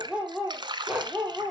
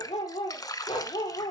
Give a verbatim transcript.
(no speech)